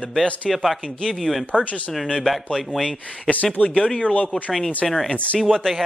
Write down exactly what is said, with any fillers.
The best tip I can give you in purchasing a new backplate wing is simply go to your local training center and see what they have